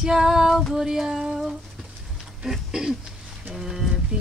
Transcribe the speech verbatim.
Ciao Goriao.